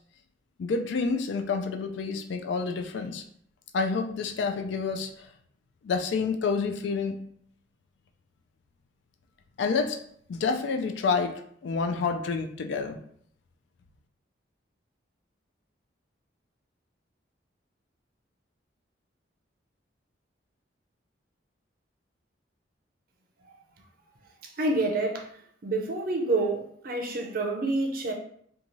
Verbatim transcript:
Good drinks and comfortable place make all the difference. I hope this cafe gives us the same cozy feeling, and let's definitely try it one hot drink together. I get it. Before we go, I should probably check